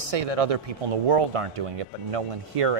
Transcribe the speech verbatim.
Say that other people in the world aren't doing it, but no one here